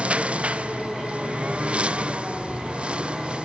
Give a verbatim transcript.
(no speech)